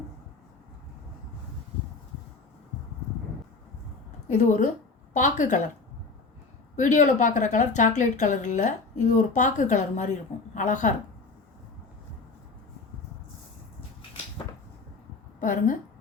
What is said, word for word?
இது ஒரு பாக்கு கலர். வீடியோவில் பார்க்குற கலர் சாக்லேட் கலர் இல்லை, இது ஒரு பாக்கு கலர் மாதிரி இருக்கும், அழகாக இருக்கும் பாருங்கள்.